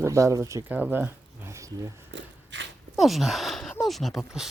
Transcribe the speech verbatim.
Bardzo ciekawe. Można, można po prostu.